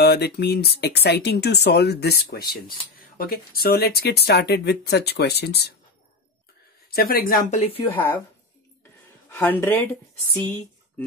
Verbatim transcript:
uh, that means exciting to solve these questions. Okay, so let's get started with such questions. So for example, if you have one hundred C